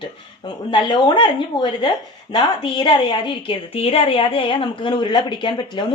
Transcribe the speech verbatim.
നല്ലോണം അറിഞ്ഞു പോകരുത്, എന്നാ തീരെ അറിയാതെ ഇരിക്കരുത്. തീരെ അറിയാതെ ആയാൽ നമുക്കിങ്ങനെ ഉരുള പിടിക്കാൻ പറ്റില്ല.